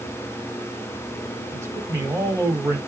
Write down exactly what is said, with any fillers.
It's put me all over it.